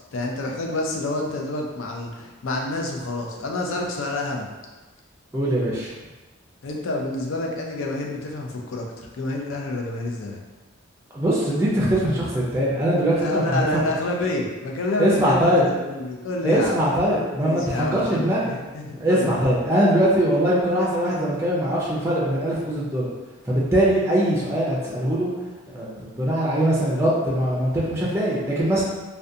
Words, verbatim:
يعني انت محتاج بس اللي هو انت دوبك مع مع الناس وخلاص. انا هسألك سؤال اهم. قول يا باشا. انت بالنسبه لك انهي جماهير بتفهم في الكوره اكتر؟ جماهير الاهلي ولا جماهير الزمالك؟ بص دي بتختلف من شخص للتاني. انا دلوقتي انا انا الاغلبيه بكلمك. اسمع طيب اسمع طيب ما تفكرش دماغك. اسمع طيب انا دلوقتي والله ممكن احسن واحد زملكاوي ما يعرفش الفرق بين الالف وجوز الدولار، فبالتالي اي سؤال هتساله له بناء عليه مثلا رد منطقي مش هتلاقي. لكن مثلا